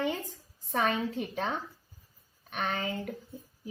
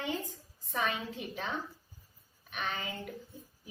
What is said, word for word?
is sine theta and